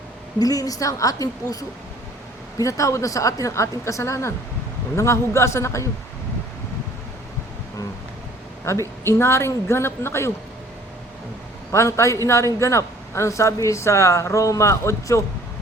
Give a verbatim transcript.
Nilinis na ang ating puso. Pinatawad na sa atin ang ating kasalanan. Nangahugasan na kayo. Hmm. Sabi, inaring ganap na kayo. Paano tayo inaring ganap? Ano sabi sa Roma eight